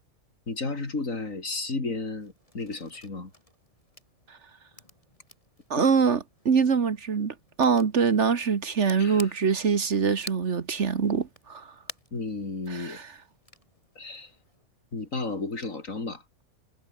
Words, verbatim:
你家是住在西边那个小区吗？嗯，你怎么知道？哦，对，当时填入职信息的时候有填过。你你爸爸不会是老张吧？